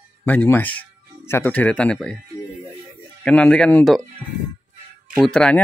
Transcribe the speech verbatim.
Banyumas. Satu deretan ya Pak ya? Iya, iya, iya. Kan nanti kan untuk putranya